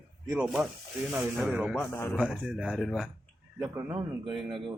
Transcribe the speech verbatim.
Ieu loba, ieu nalina loba dahareun. Dahareun mah. Jak naon geuning lagi